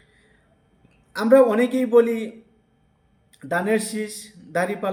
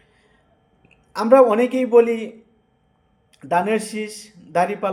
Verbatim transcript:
আমরা অনেকেই বলি ধানের শীষ দাঁড়িপাল্লা